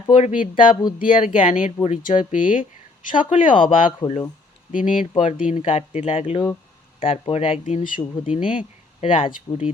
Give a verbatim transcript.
তারপর বিদ্যা বুদ্ধি আর জ্ঞানের পরিচয় পেয়ে সকলে অবাক হলো। দিনের পর দিন কাটতে লাগলো। তারপর একদিন শুভ দিনে রাজপুরী